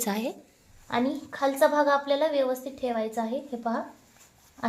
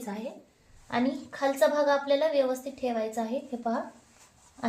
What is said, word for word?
आहे आणि खालचा भाग आपल्याला व्यवस्थित ठेवायचा आहे. हे पहा